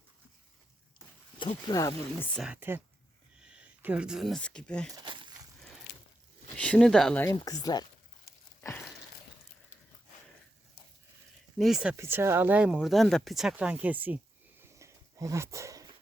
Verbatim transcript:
Toprağı vurmuş zaten. Gördüğünüz gibi. Şunu da alayım kızlar. Neyse bıçağı alayım oradan da bıçakla keseyim. Evet.